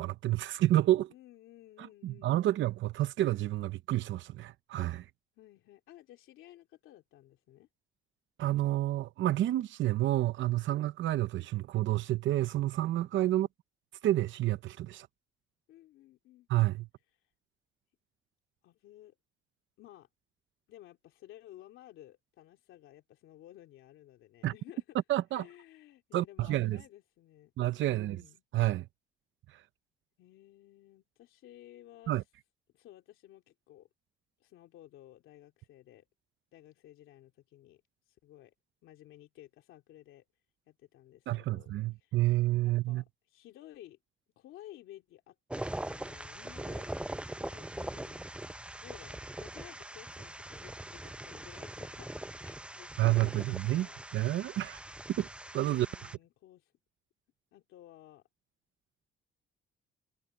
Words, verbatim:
笑ってるんですけど、うんうんうんあの時はこう、助けた自分がびっくりしてましたね。はい。うん。はいはい。あ、じゃあ知り合いの方だったんですね。あの、まあ、現地でも、あの、山岳ガイドと一緒に行動してて、その山岳ガイドのつてで知り合った人でした。うんうんうんうん。はい。あぶ、まあ、でもやっぱそれを上回る楽しさがやっぱスノーボードにはあるのでね。いや、それでも間違いないです。危ないですね。間違いないでうん。す。はい。えー、私は、はい。そう、私も結構、スノーボードを大学生で、大学生時代の時に、すごい真面目にっていうかサークルでやってたんですあ、けど、そうですね。へえ。やっぱ、ひどい、怖いイメージあったんですよね。みんなが、なんだろう、間違えてクラッシュして、やっぱいろいろ事故が発生しわざとじゃて、ないかわざとじゃ、うーん、こう、あとは、